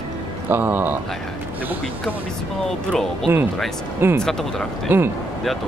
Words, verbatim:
ああ、はいはい。で僕一回も水風呂風呂持ったことないんですよ、うん、使ったことなくて、うん、であと